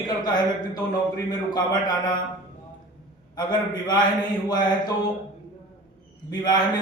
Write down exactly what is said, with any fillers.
करता है व्यक्ति तो नौकरी में रुकावट आना, अगर विवाह नहीं हुआ है तो विवाह में